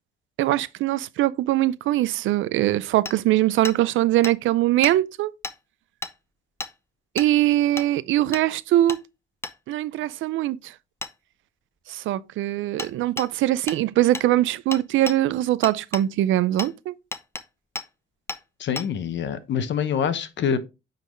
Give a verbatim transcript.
Eu acho que não se preocupa muito com isso. Eh, Foca-se mesmo só no que eles estão a dizer naquele momento e, e o resto não interessa muito. Só que não pode ser assim. E depois acabamos por ter resultados como tivemos ontem. Sim, e, eh, mas também eu acho que